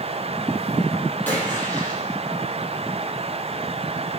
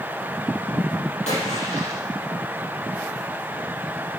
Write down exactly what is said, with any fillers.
(no speech)